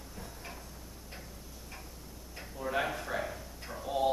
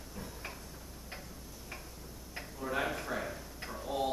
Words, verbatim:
Lord, I pray for all